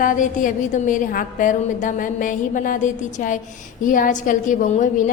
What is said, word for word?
बता देती, अभी तो मेरे हाथ पैरों में दम है, मैं ही बना देती चाय। ये आजकल की बहुएं भी ना